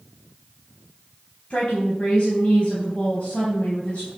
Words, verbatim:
striking the brazen knees of the bull suddenly with his